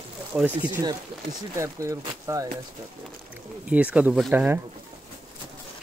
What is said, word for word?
और इसकी इसी टाइप इसी टाइप का ये दुपट्टा आएगा। इस टाइप का ये इसका दुपट्टा है।